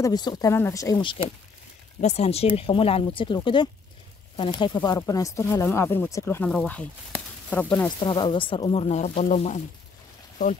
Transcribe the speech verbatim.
بيسوق تمام مفيش اي مشكله، بس هنشيل الحمول على الموتوسيكل وكده، فانا خايفه بقى ربنا يسترها لو نقع بالموتوسيكل واحنا مروحين، فربنا يسترها بقى وييسر امورنا يا رب اللهم امين. فقلت